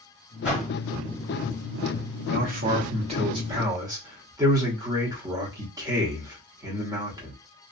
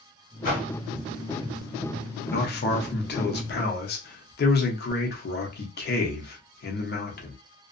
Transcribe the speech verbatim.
Not far from Attila's palace, there was a great rocky cave in the mountain.